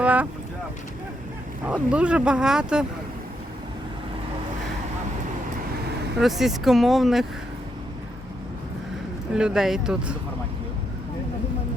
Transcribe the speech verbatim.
От дуже багато російськомовних людей тут.